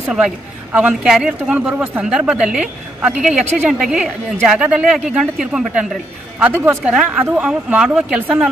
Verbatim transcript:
ಸಲುವಾಗಿ ಆ ಒಂದು ಕ್ಯಾರಿಯರ್ ತೊಗೊಂಡು ಬರುವ ಸಂದರ್ಭದಲ್ಲಿ ಆಕೆಗೆ ಆಕ್ಸಿಡೆಂಟಾಗಿ ಜಾಗದಲ್ಲೇ ಆಕೆ ಗಂಡ ತೀರ್ಕೊಂಡ್ಬಿಟ್ಟನ್ರಿ. ಅದಕ್ಕೋಸ್ಕರ ಅದು ಅವ್ರು ಮಾಡುವ ಕೆಲಸನ